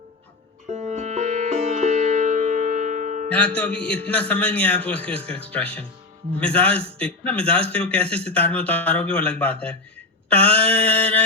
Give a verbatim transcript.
हाँ, तो अभी इतना समझ नहीं आया आपको उसके एक्सप्रेशन। मिजाज देखना, मिजाज फिर वो कैसे सितार में उतारोगे वो अलग बात है। तारा